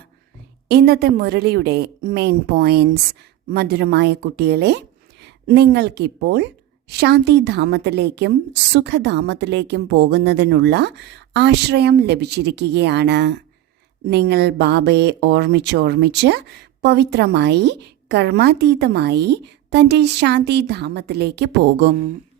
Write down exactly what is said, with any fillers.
ഇന്നത്തെ മുരളിയുടെ main points. മധുരമായ കുട്ടികളെ, നിങ്ങൾക്കിപ്പോൾ ശാന്തിധാമത്തിലേക്കും സുഖധാമത്തിലേക്കും പോകുന്നതിനുള്ള ആശ്രയം ലഭിച്ചിരിക്കുകയാണ്. നിങ്ങൾ ബാബയെ ഓർമ്മിച്ചോർമ്മിച്ച് പവിത്രമായി കർമാതീതമായി തൻ്റെ ശാന്തിധാമത്തിലേക്ക് പോകും.